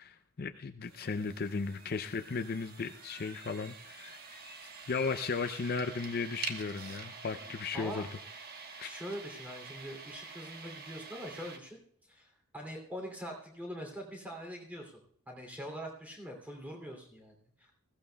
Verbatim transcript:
Sen de dediğin gibi keşfetmediğimiz bir şey falan. Yavaş yavaş inerdim diye düşünüyorum ya. Farklı bir şey ama olurdu. Şöyle düşün, hani şimdi ışık hızında gidiyorsun ama şöyle düşün. Hani on iki saatlik yolu mesela bir saniyede gidiyorsun. Hani şey olarak düşünme, full durmuyorsun yani.